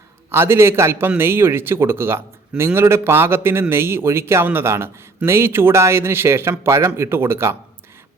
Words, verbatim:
അതിലേക്ക് അല്പം നെയ്യ് ഒഴിച്ച് കൊടുക്കുക. നിങ്ങളുടെ പാകത്തിന് നെയ്യ് ഒഴിക്കാവുന്നതാണ്. നെയ്യ് ചൂടായതിനു ശേഷം പഴം ഇട്ട് കൊടുക്കാം.